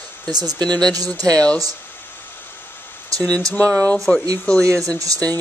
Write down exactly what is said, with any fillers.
This has been Adventures with Tails. Tune in tomorrow for equally as interesting